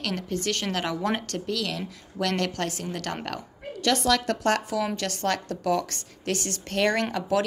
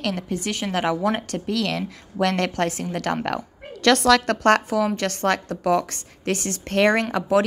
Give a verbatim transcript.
in the position that I want it to be in when they're placing the dumbbell. Just like the platform, just like the box, this is pairing a body